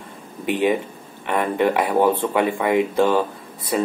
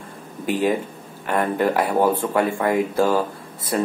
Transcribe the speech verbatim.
B Ed, and uh, I have also qualified the